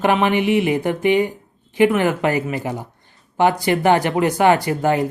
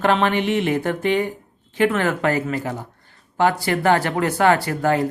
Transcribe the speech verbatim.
क्रमाने लिहिले तर ते खेटून येतात पाय एकमेकाला. पाच छेद दहाच्या पुढे सहा छेद दहा येईल